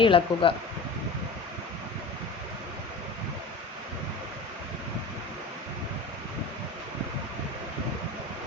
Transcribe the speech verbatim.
ഇളക്കുക.